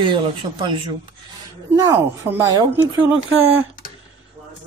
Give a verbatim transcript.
Heerlijk, zo'n panjoep. Nou, voor mij ook natuurlijk... Uh,